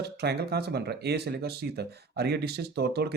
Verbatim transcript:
triangle कहाँ से बन रहा है, ए से लेकर सी तक, और ये डिस्टेंस तोड़ तोड़ के